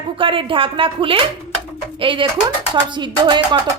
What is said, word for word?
কুকারের ঢাকনা খুলে এই দেখুন সব সিদ্ধ হয়ে কত